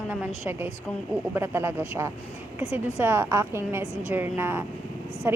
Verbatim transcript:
naman siya guys kung uubra talaga siya. Kasi dun sa aking messenger na